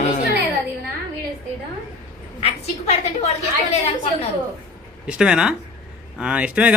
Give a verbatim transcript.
ఇష్టమేనా? ఇష్టమే.